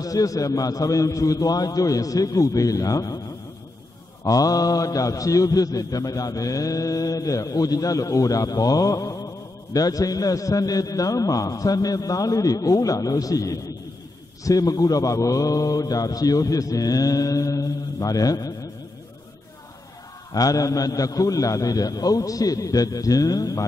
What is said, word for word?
ရှစ်ဆယ်မှာသပင်ဖြူသွားကြိုးရင်ဆေးကုသေးလားအော်ဒါဖြီးဖြစ်စဉ်ပြမတာပဲတဲ့အိုကျင်ကြလို့အိုတာပေါ့ဒါချိန်နဲ့ဆယ်နှစ်တန်းမှာဆယ်နှစ်သားလေးတွေအိုးလာလို့ရှိရင်ဆေးမကုတော့ပါဘူးဒါဖြီးဖြစ်စဉ်ဗါတဲ့အာရမန်တစ်ခုလာသေးတယ်အုတ်ချစ်တည်င်း